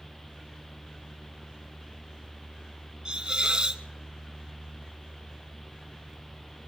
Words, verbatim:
(no speech)